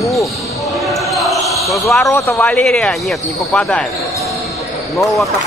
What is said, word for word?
У, с разворота Валерия, нет, не попадает. Но вот